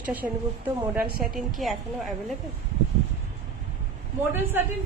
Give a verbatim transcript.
Sengupta modal satin কি এখনো available? Modal satin